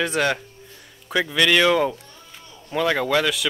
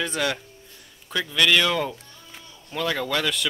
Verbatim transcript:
Here's a quick video, more like a weather strip